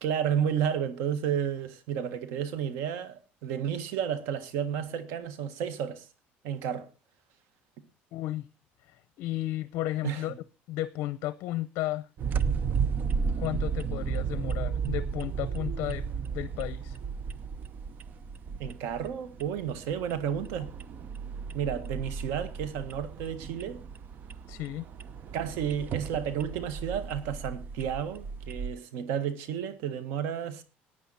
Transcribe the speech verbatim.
Claro, es muy largo, entonces, mira, para que te des una idea, de mi ciudad hasta la ciudad más cercana son seis horas en carro. Uy. Y por ejemplo, de punta a punta, ¿cuánto te podrías demorar? De punta a punta de- del país. ¿En carro? Uy, no sé, buena pregunta. Mira, de mi ciudad, que es al norte de Chile, Sí. casi es la penúltima ciudad hasta Santiago, que es mitad de Chile, te demoras